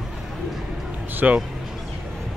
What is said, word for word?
So